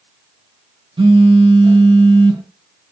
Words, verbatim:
(no speech)